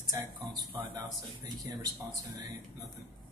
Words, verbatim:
Attack costs five thousand, but you can't respond to anything, nothing.